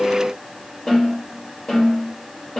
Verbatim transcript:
(no speech)